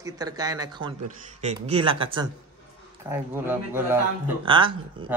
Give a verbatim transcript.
की तर काय नाही खाऊन पिऊन हे गेला का चल काय गुलाब गुलाब हा